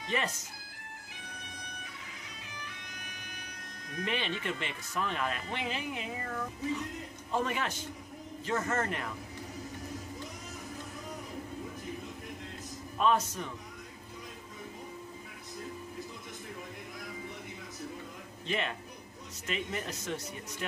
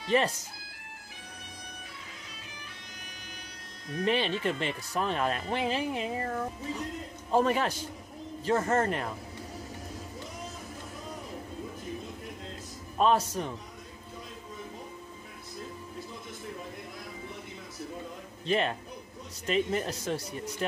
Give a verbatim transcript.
Yes! Man, you could make a song out of that. Oh my gosh! You're her now. Awesome. Yeah. Statement Associate.